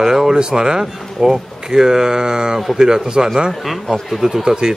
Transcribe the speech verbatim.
Og lyssnare, och eh, på Piraternas vägnar mm. att du tog dig tid